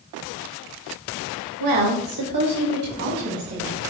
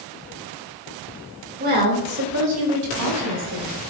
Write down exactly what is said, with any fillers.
Well, suppose you were to alter the city.